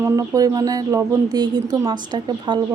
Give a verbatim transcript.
সামান্য পরিমাণে লবণ দিয়ে কিন্তু মাছটাকে ভালোভাবে